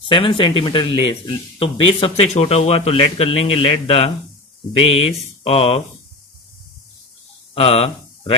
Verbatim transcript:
seven centimetre less, तो base सबसे छोटा हुआ तो लेट कर लेंगे, let the base of a